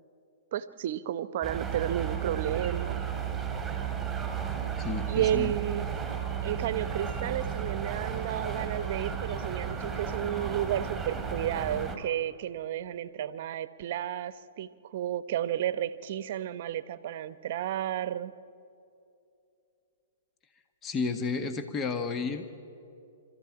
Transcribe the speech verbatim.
Pues sí, como para no tener ningún problema. Sí, y en, en Caño Cristales también me han dado ganas de ir, pero se me han dicho que es un lugar súper cuidado, que, que no dejan entrar nada de plástico, que a uno le requisan la maleta para entrar. Sí, es de, es de cuidado ir.